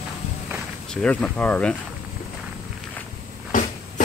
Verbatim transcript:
See, there's my power vent.